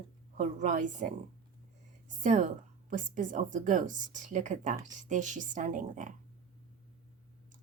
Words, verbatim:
horizon. So, whispers of the ghost. Look at that. There she's standing there.